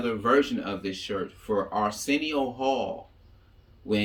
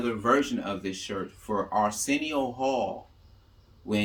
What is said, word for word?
Another version of this shirt for Arsenio Hall.